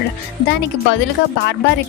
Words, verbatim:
దానికి బదులుగా బార్బారిక్